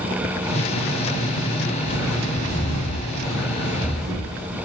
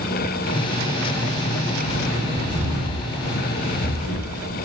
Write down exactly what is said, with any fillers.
(no speech)